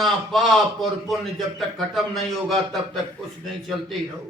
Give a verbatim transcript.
पाप और पुण्य जब तक खत्म नहीं होगा तब तक कुछ नहीं, चलते ही रहो।